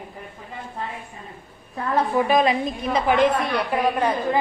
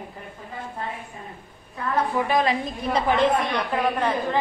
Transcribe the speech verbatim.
చాలా ఫోటోలు అన్ని కింద పడేసి ఎక్కడొక్కడ